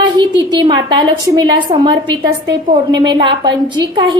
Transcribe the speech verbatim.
ही तिथी माता लक्ष्मीला समर्पित असते. पौर्णिमेला आपण जी काही